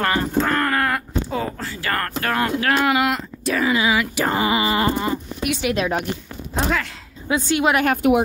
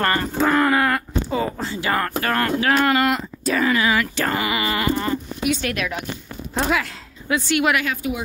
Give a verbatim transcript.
You stay there, doggy. Okay, let's see what I have to work